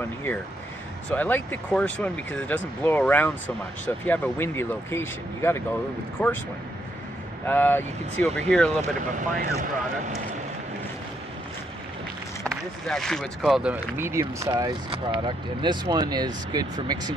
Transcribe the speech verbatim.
one here. So I like the coarse one because it doesn't blow around so much. So if you have a windy location, you got to go with the coarse one. Uh, you can see over here a little bit of a finer product. And this is actually what's called a medium-sized product, and this one is good for mixing